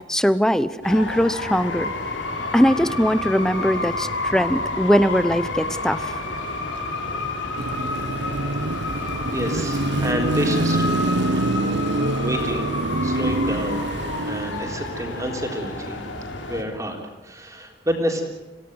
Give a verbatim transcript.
survive and grow stronger. And I just want to remember that strength whenever life gets tough. Yes, and patience too. Waiting, slowing down, and accepting uncertainty were hard, but necessary.